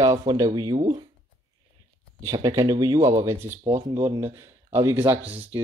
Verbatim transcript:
Ja, von der Wii U. Ich habe ja keine Wii U, aber wenn sie es porten würden, ne? Aber wie gesagt, das ist die